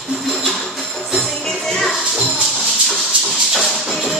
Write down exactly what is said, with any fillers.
(no speech)